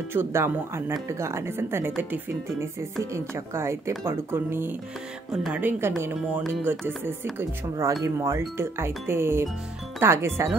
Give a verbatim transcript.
చూద్దాము అన్నట్టుగా అనేసి తనైతే టిఫిన్ తినేసేసి ఎంచక్క అయితే పడుకొని ఉన్నాడు. ఇంకా నేను మార్నింగ్ వచ్చేసేసి కొంచెం రాగి మాల్ట్ అయితే తాగేశాను.